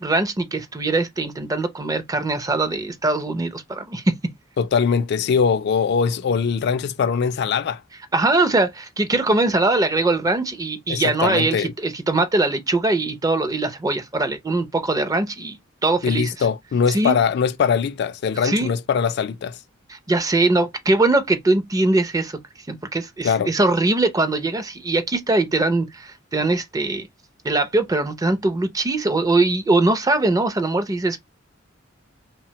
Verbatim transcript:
ranch ni que estuviera este, intentando comer carne asada de Estados Unidos para mí. Totalmente, sí, o, o, o es, o el ranch es para una ensalada. Ajá, o sea, que quiero comer ensalada, le agrego el ranch y, y ya no, ahí el, jit- Exactamente. el jitomate, la lechuga y, todo lo, y las cebollas. Órale, un poco de ranch y todo Y felices. listo. No es Sí, para, no es para alitas. El rancho no sí, es para las alitas. ya sé, no, qué bueno que tú entiendes eso, Cristian, porque es, es, Claro. es horrible cuando llegas y, y aquí está y te dan, te dan este, el apio, pero no te dan tu blue cheese o, o, y- o no saben, ¿no? O sea, a lo mejor dices,